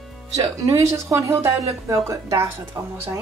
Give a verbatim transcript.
Zo, nu is het gewoon heel duidelijk welke dagen het allemaal zijn.